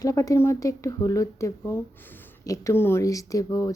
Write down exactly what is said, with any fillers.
মশলা পাতির মধ্যে একটু হলুদ দেব, একটু মরিচ দেব,